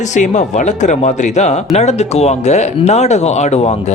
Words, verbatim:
அதிசயமா வளர்க்குற மாதிரி தான் நடந்துக்குவாங்க, நாடகம் ஆடுவாங்க.